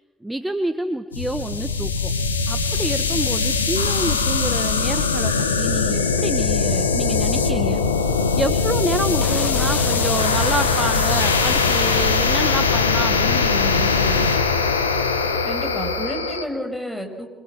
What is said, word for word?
மிக மிக முக்கியம் ஒன்று தூக்கம். அப்படி இருக்கும்போது சின்னவங்க தூங்குற நேரங்கள பத்தி நீங்க எப்படி நீ நீங்க நினைக்கிறீங்க? எவ்வளோ நேரம் அவங்க தூங்குனா கொஞ்சம் நல்லா இருப்பாங்க? அதுக்கு என்னென்னலாம் பண்ணலாம் அப்படின்னு நீங்க நினைக்கிறீங்க? கண்டிப்பா. குழந்தைகளோட தூக்